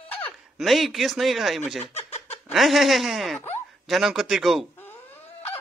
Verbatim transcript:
नहीं किस नहीं खाई मुझे। जानम कति गौ